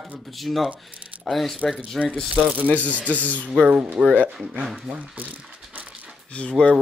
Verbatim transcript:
But you know, I didn't expect to drink and stuff, and this is this is where we're at. Man, what? This is where we're